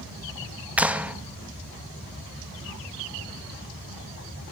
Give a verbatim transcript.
(no speech)